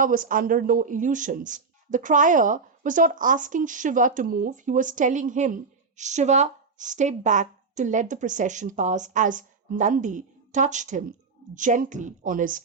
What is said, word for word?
was under no illusions. The crier was not asking Shiva to move. He was telling him, Shiva, step back to let the procession pass, as Nandi touched him gently on his